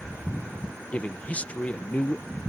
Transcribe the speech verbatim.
giving history a new